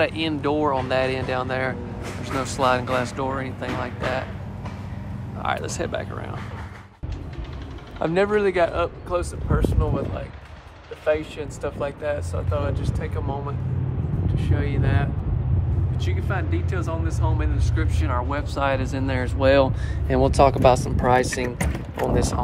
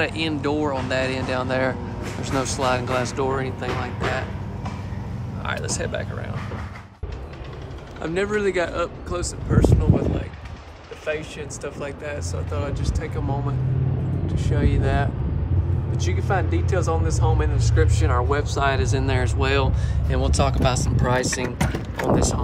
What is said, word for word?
Indoor on that end down there. There's no sliding glass door or anything like that. All right, let's head back around. I've never really got up close and personal with like the fascia and stuff like that, so I thought I'd just take a moment to show you that. But you can find details on this home in the description. Our website is in there as well, and we'll talk about some pricing on this home.